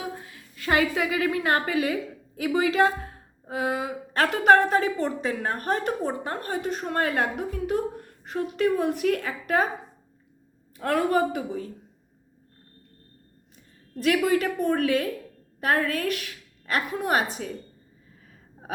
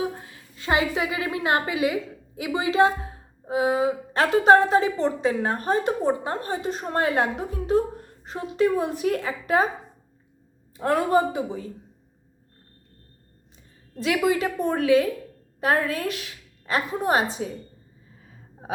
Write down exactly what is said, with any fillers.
সাহিত্য একাডেমি না পেলে এই বইটা এত তাড়াতাড়ি পড়তেন না, হয়তো পড়তাম, হয়তো সময় লাগতো, কিন্তু সত্যি বলছি একটা অনবদ্য বই, যে বইটা পড়লে তার রেশ এখনো আছে।